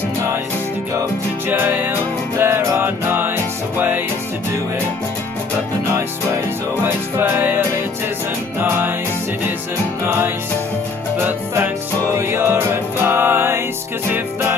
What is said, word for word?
It's nice to go to jail, there are nicer ways to do it, but the nice ways always fail. It isn't nice, it isn't nice, but thanks for your advice, 'cause if that